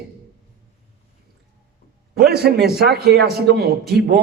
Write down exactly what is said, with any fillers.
¿Cuál es el mensaje? Ha sido motivo